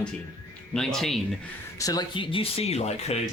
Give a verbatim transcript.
nineteen. nineteen. Wow. So like you, you see like her